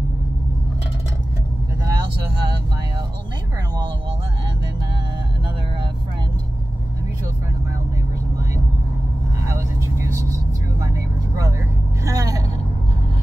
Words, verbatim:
But then I also have my uh, old neighbor in Walla Walla, and then uh, another uh, friend, a mutual friend of my old neighbor's and mine. I was introduced through my neighbor's brother.